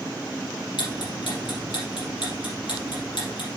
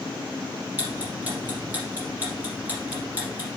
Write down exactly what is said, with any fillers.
(no speech)